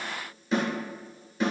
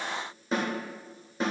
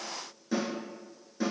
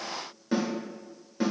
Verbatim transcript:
(no speech)